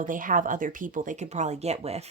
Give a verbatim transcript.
they have other people they could probably get with.